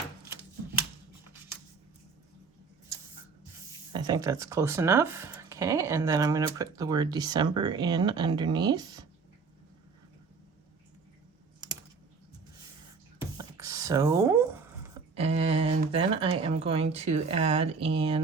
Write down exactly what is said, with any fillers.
I think that's close enough. Okay, and then I'm going to put the word December in underneath. Like so. And then I am going to add in